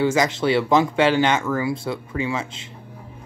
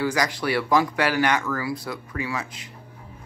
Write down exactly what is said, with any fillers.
It was actually a bunk bed in that room, so it pretty much